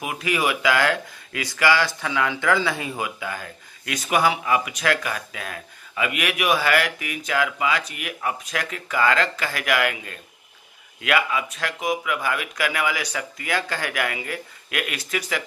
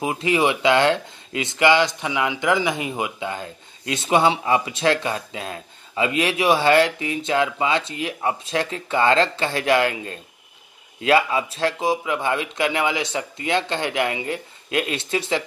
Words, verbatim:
Foot ही होता है, इसका स्थानांतरण नहीं होता है, इसको हम अपक्षय कहते हैं। अब ये जो है तीन चार पाँच ये अपक्षय के कारक कहे जाएंगे या अपक्षय को प्रभावित करने वाले शक्तियाँ कहे जाएंगे। ये स्थिर